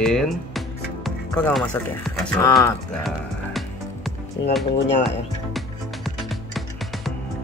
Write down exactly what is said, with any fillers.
Kok gak mau masuk ya? Masuk. Ah. Nah. Tinggal tunggu nyala ya.